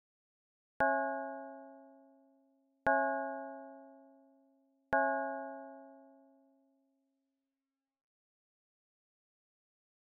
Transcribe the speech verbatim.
(no speech)